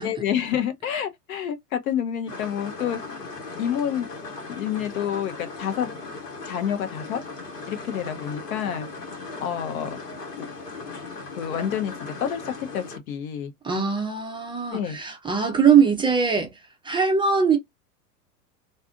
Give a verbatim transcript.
네네. 같은 동네니까 뭐 또 이모님네도 그러니까 다섯 자녀가 다섯 이렇게 되다 보니까 어 그 완전히 진짜 떠들썩했죠 집이. 아. 네. 아 그럼 이제 할머니